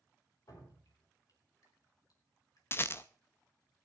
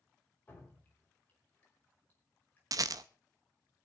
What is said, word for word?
(no speech)